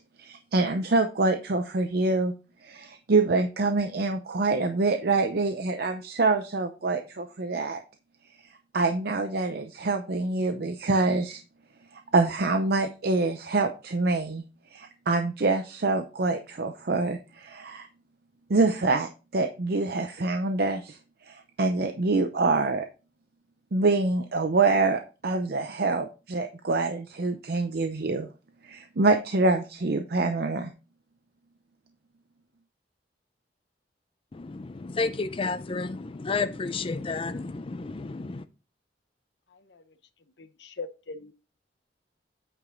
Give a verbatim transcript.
And I'm so grateful for you. You've been coming in quite a bit lately, and I'm so, so grateful for that. I know that it's helping you because of how much it has helped me. I'm just so grateful for the fact that you have found us and that you are being aware of the help that gratitude can give you. Much love to you, Pamela. Thank you, Catherine. I appreciate that. I noticed a big shift in